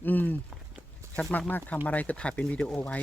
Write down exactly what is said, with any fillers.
อืมชัดมากๆทำอะไรก็ถ่ายเป็นวิดีโอไว้